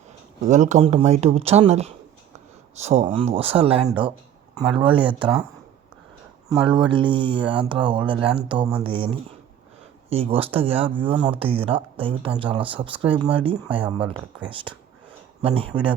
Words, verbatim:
Welcome to my YouTube channel. So ಒಂದು ಹೊಸ land Malavalli ಹತ್ರ ಮಳವಳ್ಳಿ ಹತ್ರ ಒಳ್ಳೆ ಲ್ಯಾಂಡ್ ತೊಗೊಂಬಂದಿದ್ದೀನಿ. ಈಗ ಹೊಸ್ದಾಗಿ ಯಾರು ವ್ಯೂ ನೋಡ್ತಿದ್ದೀರಾ ದಯವಿಟ್ಟು ನನ್ನ ಚಾನಲ್ ಸಬ್ಸ್ಕ್ರೈಬ್ ಮಾಡಿ, ಮೈ ಹಂಬಲ್ ರಿಕ್ವೆಸ್ಟ್. ಬನ್ನಿ ವಿಡಿಯೋ